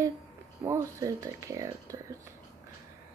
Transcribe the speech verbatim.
most of the characters.